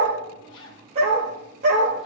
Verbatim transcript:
(no speech)